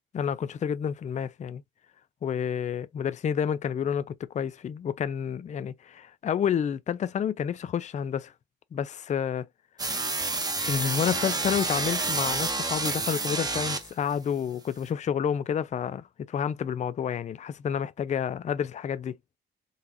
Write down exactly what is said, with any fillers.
أنا كنت شاطر جدًا في الmath يعني، ومدرسيني دايمًا كانوا بيقولوا إن أنا كنت كويس فيه، وكان يعني أول تالتة ثانوي كان نفسي أخش هندسة، بس آآ وأنا في تالتة ثانوي اتعاملت مع ناس صحابي دخلوا computer science قعدوا وكنت باشوف شغلهم وكده، فاتوهمت بالموضوع يعني، حسيت إن أنا محتاج أدرس الحاجات دي.